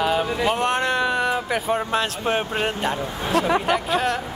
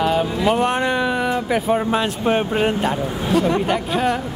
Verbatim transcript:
Uh, molt bona performance per presentar-ho. La veritat que